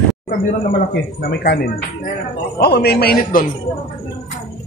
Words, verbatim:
Kaldero na malaki, na may kanin. Oh, may mainit doon.